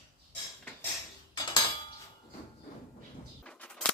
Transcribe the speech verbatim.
(no speech)